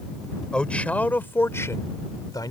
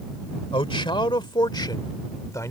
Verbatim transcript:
O child of fortune,